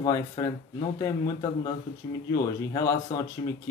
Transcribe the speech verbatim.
vai enfrentar, não tem muita mudança no time de hoje. Em relação ao time que